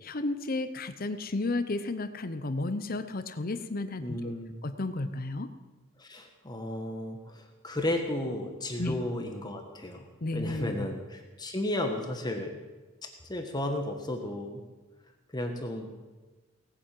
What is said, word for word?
현재 가장 중요하게 생각하는 거 먼저 더 정했으면 하는 게 음. 어떤 걸까요? 어 그래도 네. 진로인 것 같아요. 네. 왜냐면은 취미야 뭐 사실 제일 좋아하는 거 없어도 그냥 좀